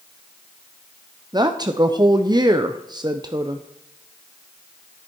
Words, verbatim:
"That took a whole year," said Toto.